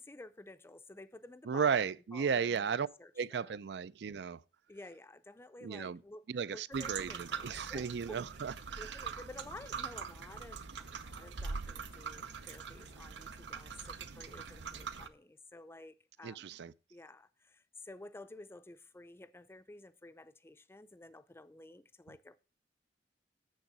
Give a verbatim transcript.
see their credentials, so they put them in the box Right. and call Yeah, them, and yeah, I then don't search wake up them. and, like, you know Yeah, yeah, definitely, you like, know, look be like a look for sleeper agent, anything, you know? Definitely, but a lot of you know, a lot of a lot of doctors do therapy on YouTube Now, it's such a great way for them to make money, so, like, um Interesting. yeah. So what they'll do is they'll do free hypnotherapies and free meditations, and then they'll put a link to, like, their